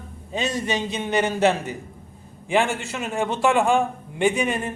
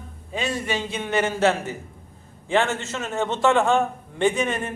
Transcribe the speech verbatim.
en zenginlerindendi. Yani düşünün, Ebu Talha Medine'nin